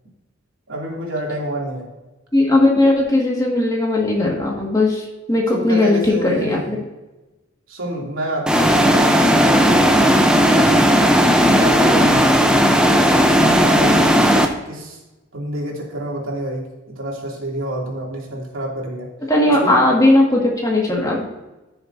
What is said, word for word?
अभी भी कुछ ज्यादा टाइम हुआ नहीं है? कि अभी मेरा किसी से मिलने का मन नहीं कर रहा, बस मेरे को चुप अपनी कैसे हेल्थ ऐसे ठीक बोल रही करनी है है? अभी। सुन, मैं आता हूँ तेरे पास। इस बंदे के चक्कर में पता नहीं भाई इतना स्ट्रेस ले लिया और तुमने अपनी हेल्थ खराब कर रही है। पता नहीं, उसको। आ- अभी ना कुछ अच्छा नहीं चल रहा।